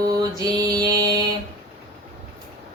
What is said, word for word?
જીએ